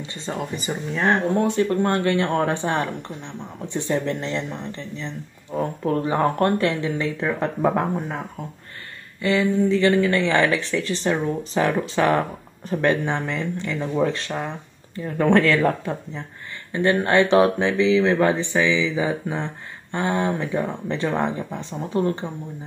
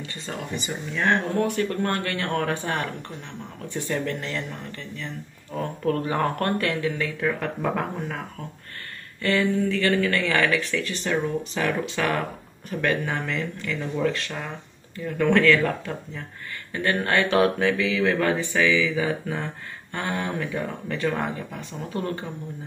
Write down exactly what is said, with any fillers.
Siya sa office room niya. Mostly pag mga ganyang oras, alam ko na mga magsi seven na yan, mga ganyan. So, tulog lang akong konti and then later at babangon na ako. And hindi ganun yung nangyari. Like, stay siya sa, sa, sa, sa bed namin. Ay, nag-work siya. You know, naman yung laptop niya. And then, I thought maybe my body say that na, ah, medyo, medyo maaga pa. So, matulog ka muna.